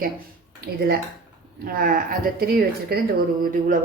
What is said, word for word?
இதில் அதை திருவி வச்சுருக்கிறது இந்த ஒரு இது இவ்வளோ